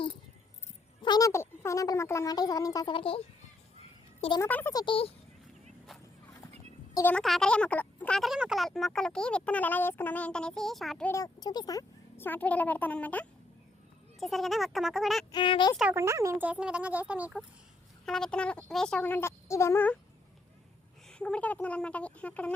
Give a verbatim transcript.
Pineapple pineapple మొక్కలు అనమాట. ఈ చివరి నుంచి ఆ చివరికి ఇదేమో పనస చెట్టు, ఇదేమో కాకరకాయ మొక్కలు. కాకరకాయ మొక్కల మొక్కలకి విత్తనాలు ఎలా వేసుకున్నామో ఏంటనేసి షార్ట్ వీడియో చూపిస్తా, షార్ట్ వీడియోలో పెడతాను అనమాట. చూసారు కదా, ఒక్క మొక్క కూడా వేస్ట్ అవ్వకుండా మేము చేసిన విధంగా చేస్తే మీకు అలా విత్తనాలు వేస్ట్ అవ్వకుండా ఉంటాయి. ఇవేమో గుమ్మడికాయ విత్తనాలు అనమాట. అవి అక్కడ